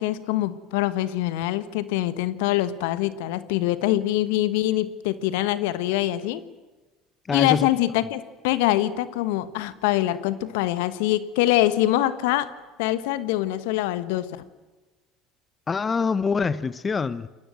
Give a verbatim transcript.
que es como profesional, que te meten todos los pasos y todas las piruetas y fin, fin, fin, y te tiran hacia arriba y así. Y Ah, eso la es, salsita que es pegadita como, ah, para bailar con tu pareja, así que le decimos acá salsa de una sola baldosa. ah, muy buena descripción.